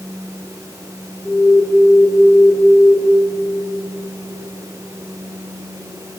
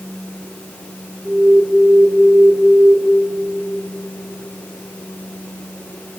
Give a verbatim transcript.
(no speech)